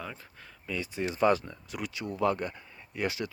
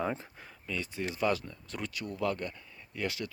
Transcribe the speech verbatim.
Tak? Miejsce jest ważne. Zwróćcie uwagę, jeszcze